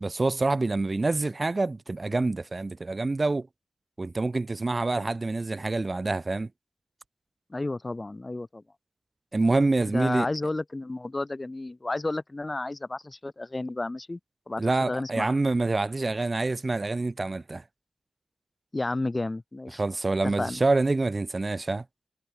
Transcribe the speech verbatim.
بس هو الصراحه بي لما بينزل حاجه بتبقى جامده، فاهم؟ بتبقى جامده و... وانت ممكن تسمعها بقى لحد ما ينزل الحاجه اللي بعدها، فاهم؟ ايوه طبعا، ايوه طبعا. المهم يا ده زميلي. عايز اقول لك ان الموضوع ده جميل، وعايز اقول لك ان انا عايز ابعت لك شويه اغاني بقى، ماشي؟ ابعت لك شويه لا اغاني يا عم اسمعها. ما تبعتليش اغاني، عايز اسمع الاغاني اللي انت عملتها. يا عم جامد، ماشي. خلص، ولما اتفقنا. تشتغل يا نجم ما تنساناش، ها؟